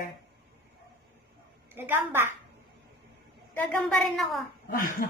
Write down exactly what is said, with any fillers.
Gagamba. Gagamba rin ako.